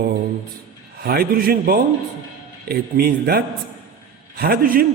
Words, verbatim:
bond. Hydrogen bond, it means that hydrogen